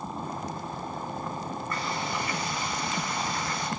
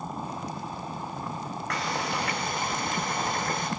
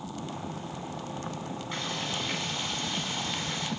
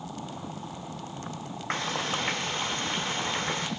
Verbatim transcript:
(no speech)